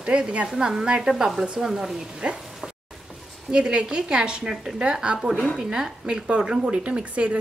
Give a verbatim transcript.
ഇതിനകത്ത് നന്നായിട്ട് ബബിൾസ് വന്നു തുടങ്ങിയിട്ടുണ്ട്. ഇനി ഇതിലേക്ക് കാഷ്നട്ടിൻ്റെ ആ പൊടിയും പിന്നെ മിൽക്ക് പൗഡറും കൂടിയിട്ട് മിക്സ് ചെയ്ത്